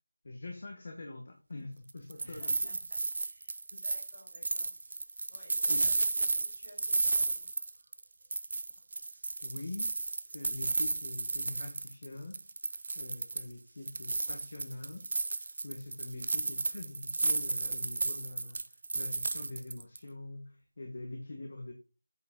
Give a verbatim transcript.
Je sens que ça fait longtemps. D'accord, d'accord. Bon, est-ce que c'est un métier que tu affectionnes? Oui, c'est un métier qui est, qui est gratifiant, euh, c'est un métier qui est passionnant, mais c'est un métier qui est très difficile euh, au niveau de la, de la gestion des émotions et de l'équilibre de